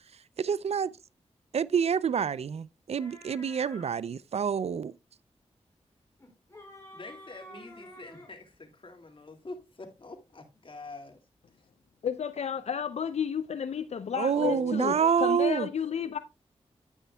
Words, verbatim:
It's just not. It be everybody. It it be everybody. So they said Measy sitting next to criminals. Oh my gosh. It's okay, L Boogie. You finna meet the block oh, list too. No. Camille, you leave out.